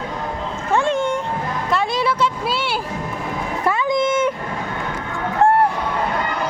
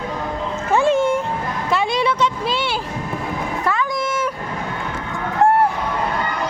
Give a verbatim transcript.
Kali! Kali, look at me! Kali!